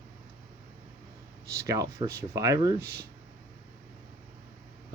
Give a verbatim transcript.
Scout for Survivors.